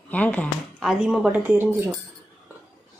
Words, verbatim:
ஏங்க அதிகமாக பட்ட தெரிஞ்சிடும்.